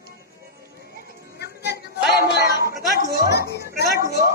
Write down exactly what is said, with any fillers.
प्रकट हो प्रकट हो